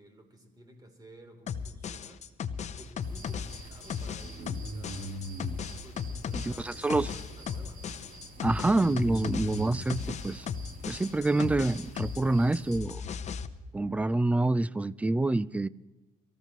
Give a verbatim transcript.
lo que se tiene que hacer o cómo funciona. Pues esto los... Ajá, lo, lo va a hacer, pues, pues sí, prácticamente recurren a esto, comprar un nuevo dispositivo y que